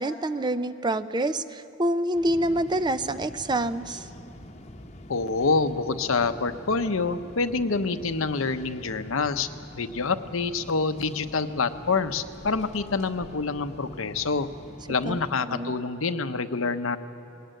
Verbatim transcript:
ang learning progress kung hindi na madalas ang exams? Oo, bukod sa portfolio, pwedeng gamitin ng learning journals, video updates o digital platforms para makita ng magulang ang progreso. Alam mo, Sabagay. nakakatulong din ang regular na